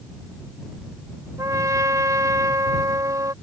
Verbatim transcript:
(no speech)